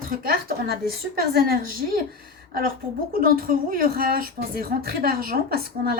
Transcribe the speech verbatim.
Carte, on a des super énergies. Alors pour beaucoup d'entre vous, il y aura, je pense, des rentrées d'argent parce qu'on a